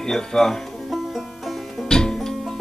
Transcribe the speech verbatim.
If uh,